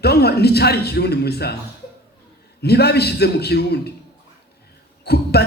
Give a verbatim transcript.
donc ni cyari kirundi mu isaha ntibabishize mu kirundi